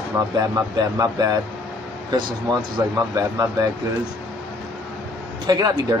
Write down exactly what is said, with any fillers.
My bad, my bad, my bad. Christmas once was like, my bad, my bad, cuz. Pick it up, you dirty.